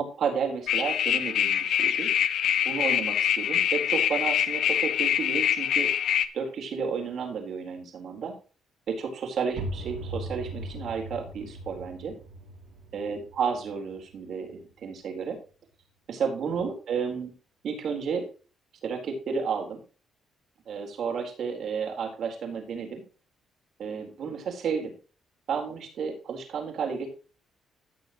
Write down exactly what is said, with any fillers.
Padel mesela denemediğim bir şeydi. Bunu oynamak istiyordum ve çok bana aslında çok da keyifli geliyor çünkü dört kişiyle oynanan da bir oyun aynı zamanda ve çok sosyalleşmek, şey, sosyalleşmek için harika bir spor bence. Ee, az yoruluyorsun bir de tenise göre. Mesela bunu em, ilk önce işte raketleri aldım. Ee, sonra işte e, arkadaşlarımla denedim. Ee, bunu mesela sevdim. Ben bunu işte alışkanlık hale